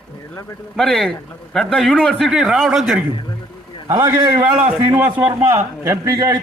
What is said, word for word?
మరి పెద్ద యూనివర్సిటీ రావడం జరిగింది. అలాగే ఈవేళ శ్రీనివాస్ వర్మ ఎంపీగా